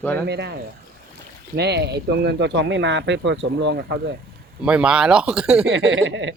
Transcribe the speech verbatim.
ตัวนั้นไม่ได้เหรอแน่ไอตัวเงินตัวทองไม่มาไปผสมรวมกับเขาด้วยไม่มาหรอก